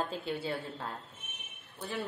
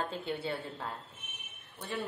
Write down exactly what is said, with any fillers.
কেউ যায় ওজন বাড়াতে। ওজন